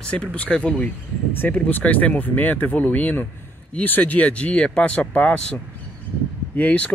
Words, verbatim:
Sempre buscar evoluir, sempre buscar estar em movimento, evoluindo. Isso é dia a dia, é passo a passo. E é isso que eu